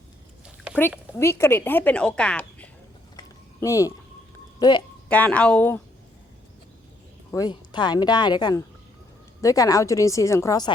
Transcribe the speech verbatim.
พลิกวิกฤตให้เป็นโอกาสนี่ด้วยการเอาเฮ้ยถ่ายไม่ได้เดี๋ยวกันด้วยการเอาจุลินทรีย์สังเคราะห์ใส่